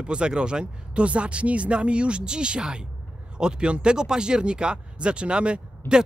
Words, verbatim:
po zagrożeń, to zacznij z nami już dzisiaj. Od piątego października zaczynamy